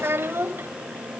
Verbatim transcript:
unmute.